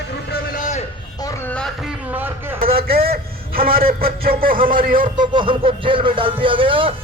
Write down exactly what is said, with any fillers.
रुपये मिलाए और लाठी मार के भगा के हमारे बच्चों को, हमारी औरतों को हमको जेल में डाल दिया गया।